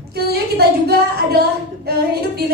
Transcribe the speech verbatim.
Tentunya kita juga adalah uh, hidup di